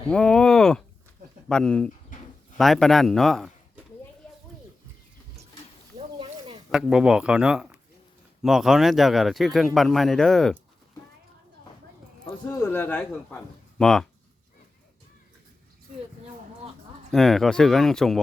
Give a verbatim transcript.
โอ้บันร้ายปะนั่นเนาะตักบ่บอกเขาเนาะบอกเขานะเจ้าก็ชื่อเครื่องปั่นมาในเด้อเขาซื้ออะไรเครื่องปั่นบ่เออเขาซื้อก็ยังส่ง